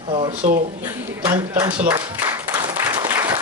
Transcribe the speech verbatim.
Uh, so thank, thanks a lot.